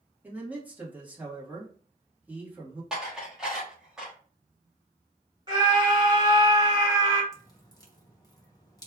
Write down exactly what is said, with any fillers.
In the midst of this, however, he from whom